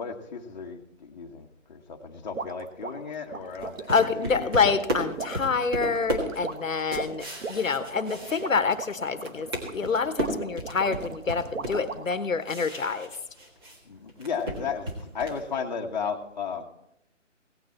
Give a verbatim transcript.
What excuses are you using for yourself? I just don't feel like doing it, or I don't okay, no, like I'm tired, and then you know. And the thing about exercising is, a lot of times when you're tired, when you get up and do it, then you're energized. Yeah, exactly. I always find that about uh,